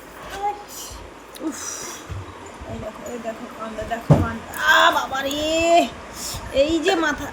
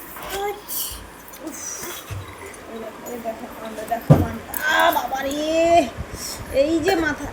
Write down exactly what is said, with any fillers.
এই দেখো এই দেখো কাণ্ড দেখো কাণ্ড। আ বাবা রে, এই যে মাথা